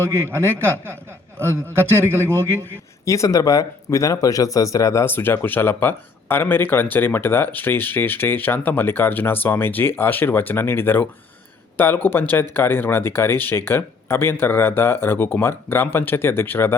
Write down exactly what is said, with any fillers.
ಹೋಗಿ ಅನೇಕ ಕಚೇರಿಗಳಿಗೆ ಹೋಗಿ. ಈ ಸಂದರ್ಭ ವಿಧಾನ ಪರಿಷತ್ ಸದಸ್ಯರಾದ ಸುಜಾ ಕುಶಾಲಪ್ಪ, ಅರಮೇರಿ ಕಳಂಚೇರಿ ಮಠದ ಶ್ರೀ ಶ್ರೀ ಶ್ರೀ ಶಾಂತ ಮಲ್ಲಿಕಾರ್ಜುನ ಸ್ವಾಮೀಜಿ ಆಶೀರ್ವಚನ ನೀಡಿದರು. ತಾಲೂಕು ಪಂಚಾಯತ್ ಕಾರ್ಯನಿರ್ವಹಣಾಧಿಕಾರಿ ಶೇಖರ್, ಅಭಿಯಂತರರಾದ ರಘುಕುಮಾರ್, ಗ್ರಾಮ ಪಂಚಾಯತಿ ಅಧ್ಯಕ್ಷರಾದ